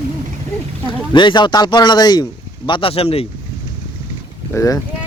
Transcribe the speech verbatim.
দেই যাও তাল পড়ে না দেই বাতাস এমনি এই যে